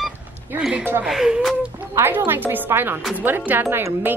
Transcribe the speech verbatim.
You're in big trouble. I don't like to be spied on, because what if Dad and I are making